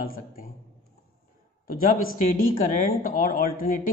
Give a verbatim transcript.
डाल सकते हैं। तो जब स्टेडी करंट और ऑल्टरनेटिंग